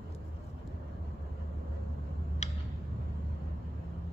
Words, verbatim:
(no speech)